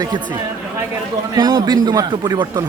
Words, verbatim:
দেখেছি কোনো বিন্দুমাত্র পরিবর্তন